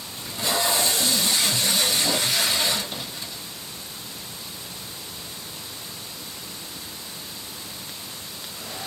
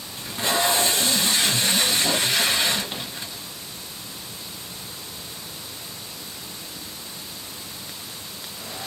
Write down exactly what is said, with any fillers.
(no speech)